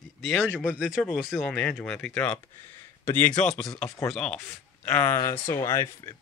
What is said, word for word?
the, the engine, well, the turbo was still on the engine when I picked it up, but the exhaust was, of course, off. Uh, so I